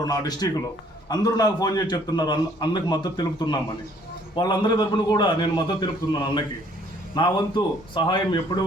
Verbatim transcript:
నా డిస్టిక్లో అందరూ నాకు ఫోన్ చేసి చెప్తున్నారు అన్న అన్నకు మద్దతు తెలుపుతున్నామని. వాళ్ళందరి తరపున కూడా నేను మద్దతు తెలుపుతున్నాను అన్నకి. నా వంతు సహాయం ఎప్పుడు